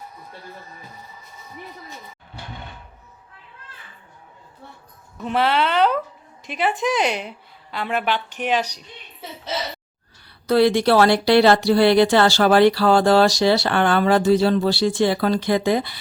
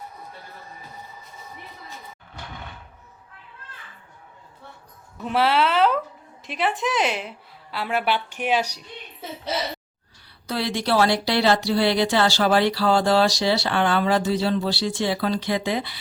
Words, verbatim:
ঘুমাও, ঠিক আছে, আমরা ভাত খেয়ে আসি। তো এদিকে অনেকটাই রাত্রি হয়ে গেছে আর সবারই খাওয়া দাওয়া শেষ, আর আমরা দুইজন বসেছি এখন খেতে।